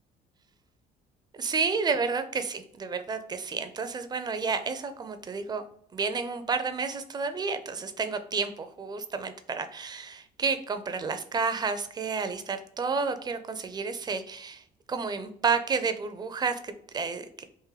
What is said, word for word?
Sí, de verdad que sí, de verdad que sí. Entonces, bueno, ya eso, como te digo, vienen un par de meses todavía, entonces tengo tiempo justamente para que comprar las cajas, que alistar todo. Quiero conseguir ese como empaque de burbujas que, eh, que